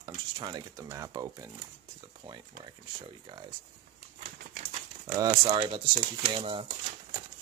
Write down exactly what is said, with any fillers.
I'm just trying to get the map open to the point where I can show you guys. Uh, sorry about the shaky camera.